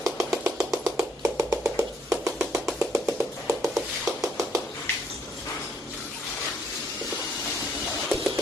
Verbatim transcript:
(no speech)